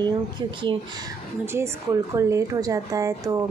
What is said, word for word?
क्योंकि मुझे स्कूल को लेट हो जाता है तो